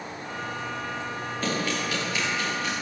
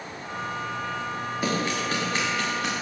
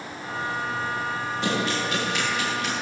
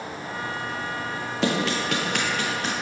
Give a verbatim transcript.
(no speech)